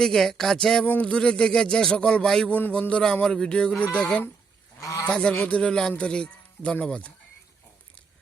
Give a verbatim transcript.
থেকে কাছে এবং দূরে থেকে যে সকল ভাই বোন বন্ধুরা আমার ভিডিওগুলি দেখেন তাদের প্রতি রইল আন্তরিক ধন্যবাদ।